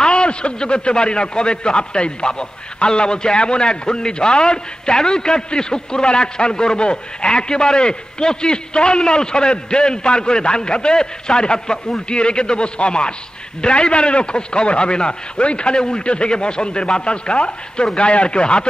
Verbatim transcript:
আর সহ্য করতে পারি না, কবে একটু হাফ টাইম পাবো। আল্লাহ বলছে এমন এক ঘূর্ণিঝড় তেরোই কার্তিক শুক্রবার অ্যাকশন করবো, একেবারে পঁচিশ টন মাল সবে ড্রেন পার করে ধান খাতে চার হাত পা উল্টিয়ে রেখে দেবো ছ মাস, ড্রাইভারেরও খোঁজ খবর হবে না। ওইখানে উল্টে থেকে বসন্তের বাতাস খা, তোর গায়ে আর কেউ হাত